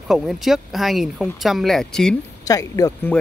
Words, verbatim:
Khẩu nguyên chiếc hai nghìn không trăm lẻ chín chạy được mười